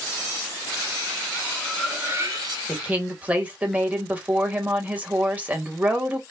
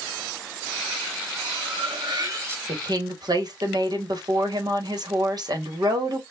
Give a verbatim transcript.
The king placed the maiden before him on his horse and rode